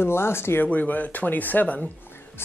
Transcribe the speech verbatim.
Last year we were twenty-seven.